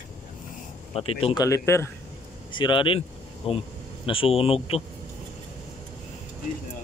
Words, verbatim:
Pati itong caliper sira din. Um, nasunog to.